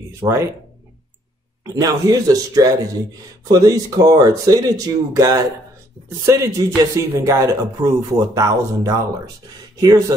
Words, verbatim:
right? Now, here's a strategy for these cards. Say that you got, say that you just even got approved for a thousand dollars. Here's a